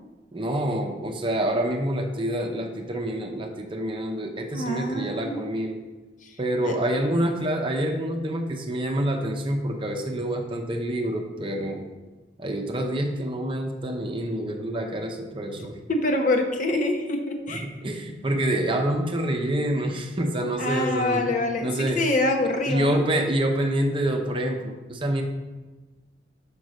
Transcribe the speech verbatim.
No, o sea, ahora mismo la estoy, da- la estoy terminando, la estoy terminando. Este semestre ya la Ah, culmino. Pero hay algunas cla- hay algunos temas que sí me llaman la atención porque a veces leo bastantes libros, pero hay otros días que no me gusta ni, ni verle la cara a ese profesor. pero ¿por qué? Porque de- habla mucho relleno, o sea, no sé, o sea, Ah, vale, vale. no Sí, sí, sé. es Y aburrido, yo, ¿no? pe- y yo pendiente de, por ejemplo, o sea, mi